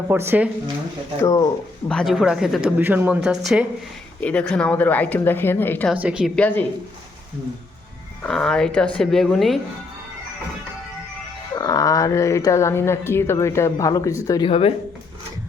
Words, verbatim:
পড়ছে তো ভাজি পোড়া খেতে তো ভীষণ মন চাচ্ছে। এই দেখেন আমাদের আইটেম দেখেন, এটা হচ্ছে কি পেঁয়াজি, আর এটা হচ্ছে বেগুনি, আর এটা জানি না কি, তবে এটা ভালো কিছু তৈরি হবে।